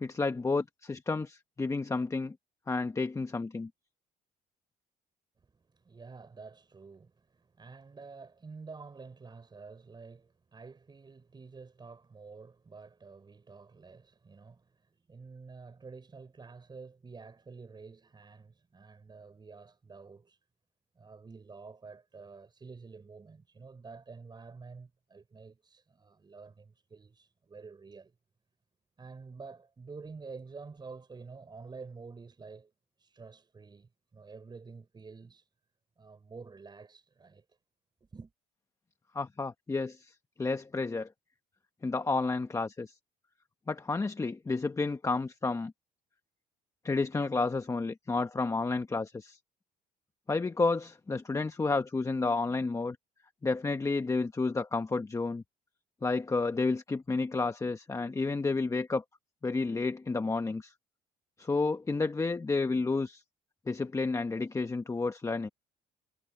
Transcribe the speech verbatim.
It's like both systems giving something and taking something. Yeah, that's true. And uh, in the online classes, like I feel teachers talk more, but uh, we talk less. You know, in uh, traditional classes, we actually raise hands and uh, we ask doubts. Uh, we laugh at uh, silly, silly moments. You know, that environment it makes uh, learning skills very real. And but during the exams also, you know, online mode is like stress free. You know, everything feels uh, more relaxed, right? Haha, yes, less pressure in the online classes. But honestly, discipline comes from traditional classes only, not from online classes. Why? Because the students who have chosen the online mode, definitely they will choose the comfort zone. Like uh, they will skip many classes and even they will wake up very late in the mornings. So in that way, they will lose discipline and dedication towards learning.